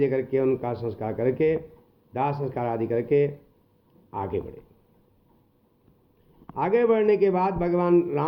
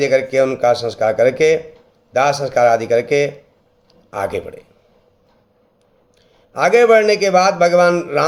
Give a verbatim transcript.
करके उनका संस्कार करके दाह संस्कार आदि करके आगे बढ़े। आगे बढ़ने के बाद भगवान राम